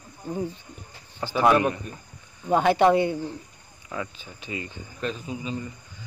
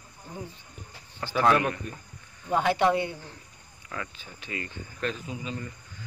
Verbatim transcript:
स्थान में है तो। अच्छा ठीक है। कैसे सूचना मिली?